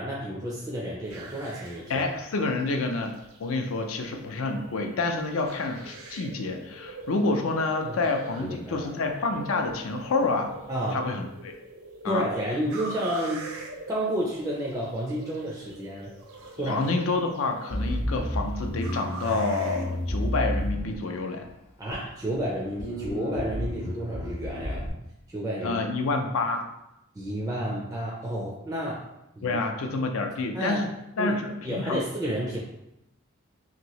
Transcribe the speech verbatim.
那比如说四个人这个多少钱一天？哎，四个人这个呢，我跟你说其实不是很贵，但是呢要看季节。如果说呢在黄金就是在放假的前后啊，啊它会很贵。多少钱？你就像刚过去的那个黄金周的时间。黄金周的话，可能一个房子得涨到九百人民币左右嘞。啊，九百人民币，九百人民币是多少日元呀？九百。呃，一万八。一万八哦，那。对啊，就这么点儿地，但是但是也还得四个人挺。